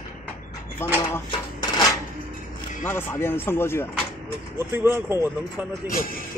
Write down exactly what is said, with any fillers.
方便吗？拿个撒鞭子穿过去。我我对不上空，我能穿得进过去。